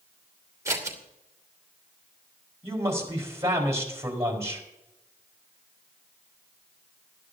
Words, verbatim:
You must be famished for lunch.